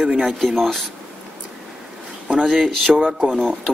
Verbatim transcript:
指に入っています。同じ小学校の友